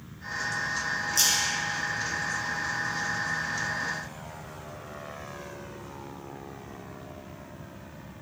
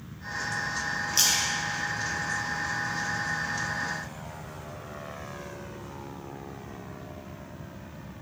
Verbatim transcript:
(no speech)